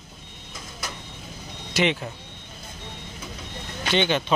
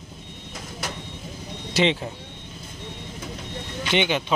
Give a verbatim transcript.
ठीक है ठीक है।